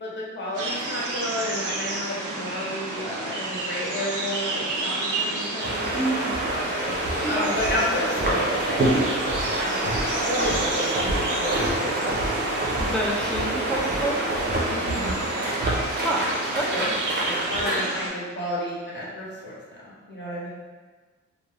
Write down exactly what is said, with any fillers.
But the quality's not good, and then I know tomorrow we uh, in the gray area, it's not becoming better. Um, but now it's the cheese festival? Huh, okay. It's one of the quality at grocery stores now. You know what I mean?